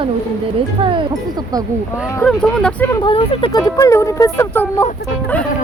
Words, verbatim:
다녀오신데 메탈 다 쓰셨다고. 아. 그럼 저번 낚시방 다녀오실 때까지 빨리 우리 뱃살 좀 엄마